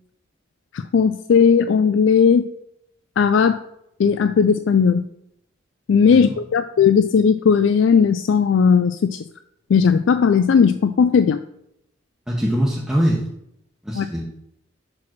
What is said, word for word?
Français, anglais, arabe et un peu d'espagnol. Mais je regarde les séries coréennes sans euh, sous-titres. Mais j'arrive pas à parler ça, mais je comprends très bien. Ah, tu commences. Ah ouais. Ah, Ouais. c'est